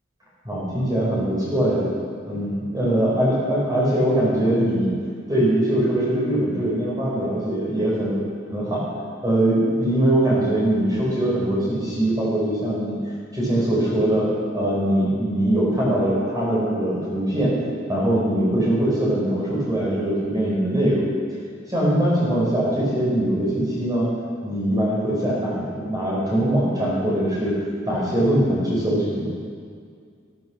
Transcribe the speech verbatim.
好，听起来很不错呀。嗯，呃，而而而且我感觉你对于就说是日本这个烟花的了解也很很好。呃，因为我感觉你收集了很多信息，包括就像你之前所说的，呃，你你有看到了它的那个图片，然后你绘声绘色地描述出来这个图片里面的内容。像一般情况下，这些旅游的信息呢，你一般会在哪哪种网站或者是哪些论坛去搜寻呢？